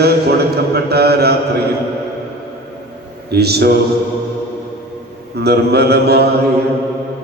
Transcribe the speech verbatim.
കൊടുക്കപ്പെട്ട രാത്രിയിൽ ഈശോ നിർമ്മലമായ